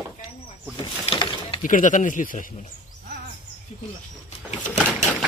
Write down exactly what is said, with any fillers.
इकडे जाताना दिसली सर मला.